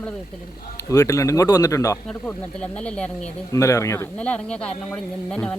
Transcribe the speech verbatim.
വീട്ടിലുണ്ട്. ഇങ്ങോട്ട് വന്നിട്ടുണ്ടോ? ഇങ്ങോട്ട് കൊടുത്തിട്ടില്ല. ഇന്നലെ ഇറങ്ങിയത്. ഇന്നലെ ഇറങ്ങിയത് ഇന്നലെ ഇറങ്ങിയ കാരണം കൂടി ഇന്നലെ